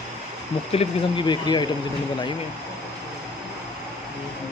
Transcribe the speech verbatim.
मुख्तलिफ़ किस्म की बेकरी आइटम्स इन्होंने बनाई हुई हैं।